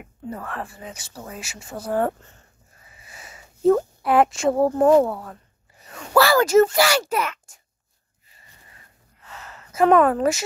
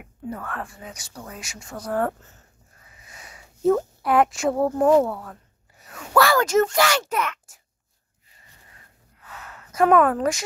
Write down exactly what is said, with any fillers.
not have an explanation for that. You actual moron. Why would you think that? Come on, let's just